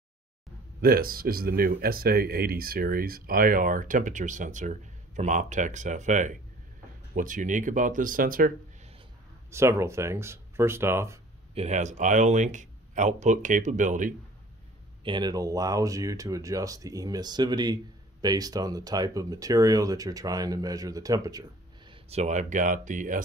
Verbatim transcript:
This is the new S A eighty series I R temperature sensor from Optex F A. What's unique about this sensor? Several things. First off, it has I O Link output capability, and it allows you to adjust the emissivity based on the type of material that you're trying to measure the temperature. So I've got the